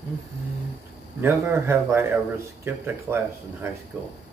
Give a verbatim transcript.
Mm-hmm. Never have I ever skipped a class in high school.